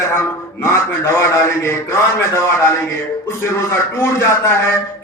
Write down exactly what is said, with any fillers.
हम नाक में दवा डालेंगे, कान में दवा डालेंगे, उससे रोजा टूट जाता है।